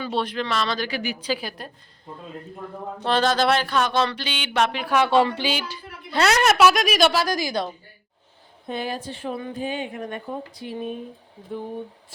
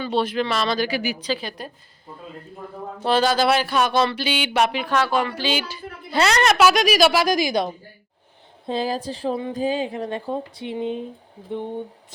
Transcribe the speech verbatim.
বসবে, মা আমাদেরকে দিচ্ছে খেতে। দাদা ভাইয়ের খাওয়া কমপ্লিট, বাপির খাওয়া কমপ্লিট। হ্যাঁ হ্যাঁ পাতে দিয়ে দাও, পাতে দিয়ে দাও। হয়ে গেছে সন্ধে। এখানে দেখো চিনি, দুধ,